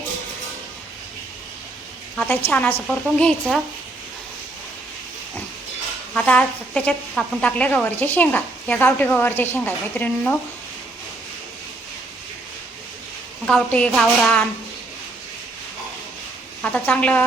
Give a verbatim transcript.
आता छान असं परतून घ्यायचं. आता त्याच्यात आपण टाकले गवारीचे शेंगा. या गावठी गवारीच्या शेंगा मैत्रिणींनो, गावठी गावरान. आता चांगलं